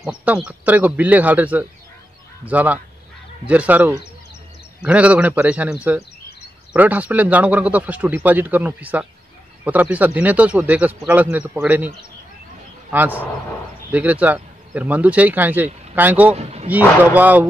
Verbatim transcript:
మొత్తం खतरे को बिल्ले घाल रहे से ज़्यादा जेर सारो घने का तो घने परेशानी से प्राइवेट हॉस्पिटल में जानो करने को तो फर्स्ट डिपॉजिट करनो फीसा उतरा फीसा दिने तो वो देकर पकड़ा नहीं तो पकड़े नहीं आज देख रहे चा यार मंदू चाहिए कहाँ चाहिए कहाँ को ये दवा